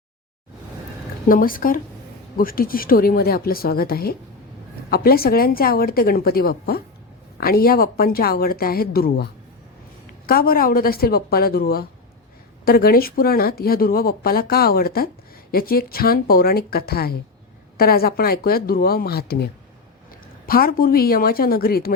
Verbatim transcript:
नमस्कार, गोष्टीची स्टोरीमध्ये आपलं स्वागत आहे. आपल्या सगळ्यांचे आवडते गणपती बाप्पा आणि या बाप्पांच्या आवडत्या आहेत दुर्वा. का बरं आवडत असतील बाप्पाला दुर्वा? तर गणेश पुराणात ह्या दुर्वा बाप्पाला का आवडतात याची एक छान पौराणिक कथा आहे. तर आज आपण ऐकूयात दुर्वा महात्म्य. फार पूर्वी यमाच्या नगरीत